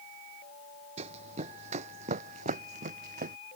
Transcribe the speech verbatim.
(no speech)